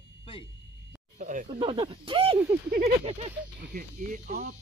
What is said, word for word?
B. Okay, A up.